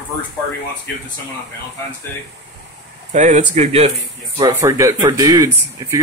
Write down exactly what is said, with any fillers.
virgin part of me wants to give it to someone on Valentine's Day. Hey, that's a good gift I mean, yeah, for for, for dudes. If you